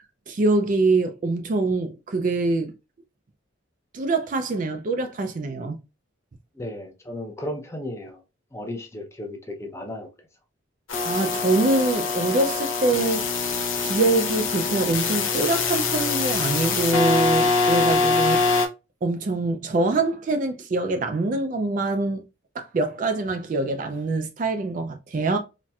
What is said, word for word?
기억이 엄청 그게 뚜렷하시네요. 또렷하시네요. 네, 저는 그런 편이에요. 어린 시절 기억이 되게 많아요, 그래서. 아, 저는 어렸을 때 기억이 그렇게 엄청 또렷한 편이 아니고, 그래가지고 엄청 저한테는 기억에 남는 것만 딱 몇 가지만 기억에 남는 스타일인 것 같아요.